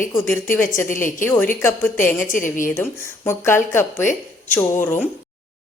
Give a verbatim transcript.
കുതിർത്തി വെച്ചതിലേക്ക് ഒരു കപ്പ് തേങ്ങ ചിരവിയതും മുക്കാൽ കപ്പ് ചോറും